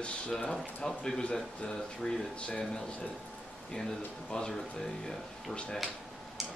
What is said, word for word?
This, uh, how, how big was that uh, three that Sam Mills hit at the end of the, the buzzer at the uh, first half?